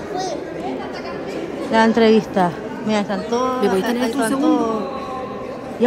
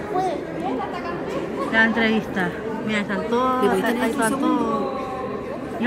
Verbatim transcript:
La entrevista. Mira, están todos. Ahí están todos.